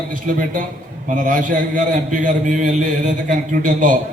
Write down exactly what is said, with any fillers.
దృష్టిలో పెట్టాం. మన రాజశేఖర్ గారు ఎంపీ గారు మేము వెళ్ళి ఏదైతే కనెక్టివిటీ ఉందో